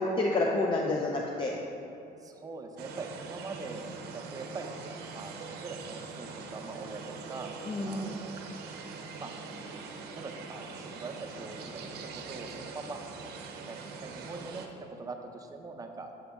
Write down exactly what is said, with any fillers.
やってるからこうなんだじゃなくて。そうですね、やっぱり今までだとやっぱり、あの、クラスの先生とか、まあ、親とか、うん、あの、まあ、例えば、あの、職場だったり教師が言ったことをそのまま、最近もう一度ね、言ったことがあったとしても、なんか、